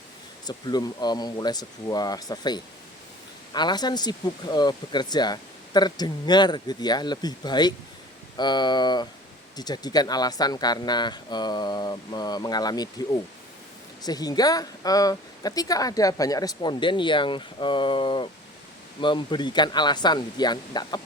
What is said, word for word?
sebelum uh, memulai sebuah survei. Alasan sibuk uh, bekerja terdengar gitu ya lebih baik uh, dijadikan alasan karena uh, mengalami D O. Sehingga uh, ketika ada banyak responden yang uh, memberikan alasan gitu ya, tidak tepat